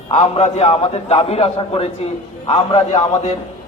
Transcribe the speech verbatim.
আমরা যে আমাদের দাবির আশা করেছি, আমরা যে আমাদের